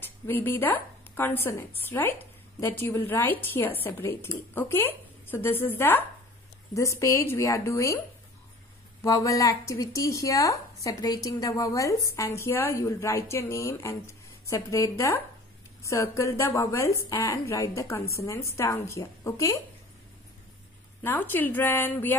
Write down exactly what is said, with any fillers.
will be the consonants, right? That you will write here separately. Okay. So this is the, this page we are doing vowel activity here, separating the vowels, and here you will write your name and separate the, circle the vowels and write the consonants down here. Okay. Now children, we are